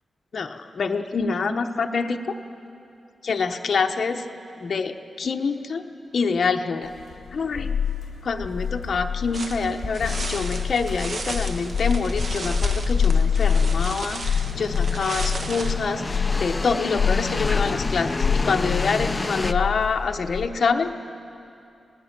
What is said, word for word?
No, ven, y nada más patético que las clases de química y de álgebra. Ay, cuando me tocaba química y álgebra, yo me quería literalmente morir. Yo me acuerdo que yo me enfermaba, yo sacaba excusas de todo. Y lo peor es que yo me iba a las clases. Y cuando iba a, cuando iba a hacer el examen,